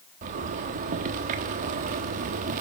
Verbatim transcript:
(no speech)